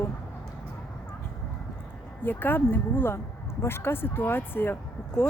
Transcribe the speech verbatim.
Яка б не була важка ситуація у кожного,